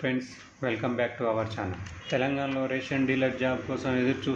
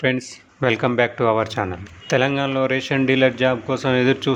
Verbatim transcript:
Friends, welcome back to our channel. తెలంగాణలో ration dealer job కోసం ఎదురు